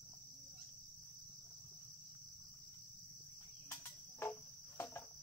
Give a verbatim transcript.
(no speech)